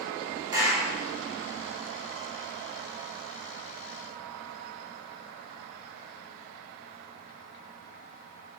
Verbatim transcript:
(no speech)